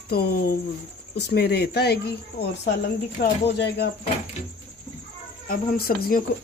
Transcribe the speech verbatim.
तो उसमें रेत आएगी और सालन भी ख़राब हो जाएगा आपका। अब हम सब्जियों को